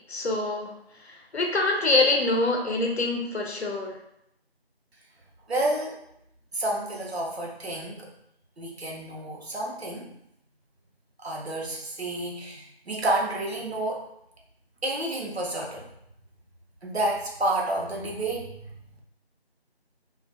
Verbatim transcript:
So, we can't really know anything for sure. Well, some philosophers think we can know something, others say we can't really know anything for certain. That's part of the debate.